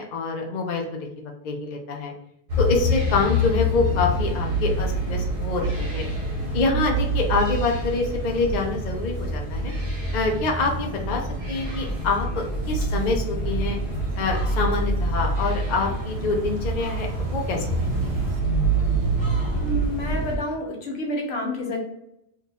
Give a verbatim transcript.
और मोबाइल तो देखिए वक़्त ले ही लेता है। तो इससे काम जो है वो काफ़ी आपके अस्त-व्यस्त हो रही है। यहाँ देखिए आगे बात करें इससे पहले जानना ज़रूरी हो जाता है। अ, क्या आप ये बता सकते हैं कि आप किस समय सोती हैं अ, सामान्यतः और आपकी जो दिनचर्या है वो कैसे रहती है? मैं बताऊँ, चूँकि मेरे काम की ज़र